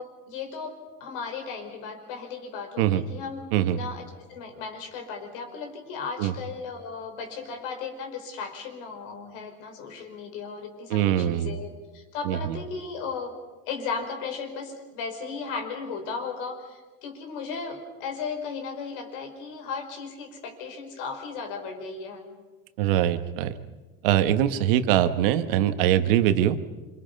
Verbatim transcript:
ये तो हमारे टाइम की बात पहले की बात हो हुँ, गई हुँ। कि हम हुँ, हुँ। इतना अच्छे से मै मैनेज कर पाते थे। आपको लगता है कि हुँ। आजकल अ, बच्चे कर पाते हैं? इतना डिस्ट्रैक्शन अ, है, इतना सोशल मीडिया और इतनी सारी चीज़ें हुँ। हैं। तो आपको हुँ, लगता हुँ। है कि अ, एग्ज़ाम का प्रेशर बस वैसे ही हैंडल होता होगा? क्योंकि मुझे ऐसे कहीं न कहीं लगता है कि हर चीज़ की एक्सपेक्टेशंस काफ़ी ज़्यादा बढ़ गई है। Right, right. अ, एकदम सही कहा आपने and I agree with you.